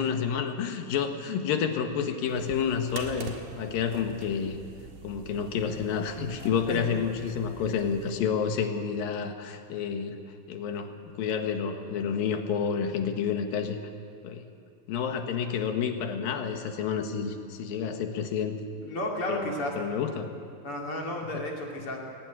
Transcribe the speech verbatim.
una semana. Yo, yo te propuse que iba a hacer una sola y va a quedar como que, como que no quiero hacer nada. Y vos querés hacer muchísimas cosas en educación, seguridad, eh, eh, bueno, cuidar de, lo, de los niños pobres, la gente que vive en la calle. Pues, no vas a tener que dormir para nada esa semana si, si llegas a ser presidente. No, claro, quizás. Pero me gusta. Ajá, no, de hecho, quizás.